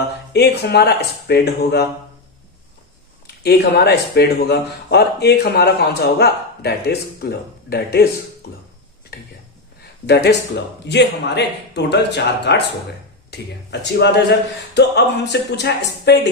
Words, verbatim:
एक हमारा स्प्रेड होगा, एक हमारा स्प्रेड होगा और एक हमारा कौन सा होगा, that is club, that is club, ठीक है, दैट इज क्लब। ये हमारे टोटल चार कार्ड्स हो गए, ठीक है, अच्छी बात है सर। तो अब हमसे पूछा स्पेड